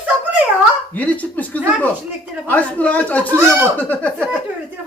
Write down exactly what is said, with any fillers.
Bu ne ya? Yeni çıkmış kızım. Nerede bu. Nerede içindeki telefon? Aç bunu aç açılıyor mu? Sen öyle telefon.